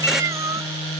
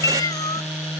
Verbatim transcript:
(no speech)